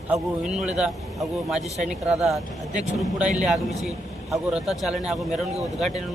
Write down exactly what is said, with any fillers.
ಹಾಗೂ ಇನ್ನುಳಿದ ಹಾಗೂ ಮಾಜಿ ಸೈನಿಕರಾದ ಅಧ್ಯಕ್ಷರು ಕೂಡ ಇಲ್ಲಿ ಆಗಮಿಸಿ ಹಾಗೂ ರಥ ಚಾಲನೆ ಹಾಗೂ ಮೆರವಣಿಗೆ ಉದ್ಘಾಟನೆ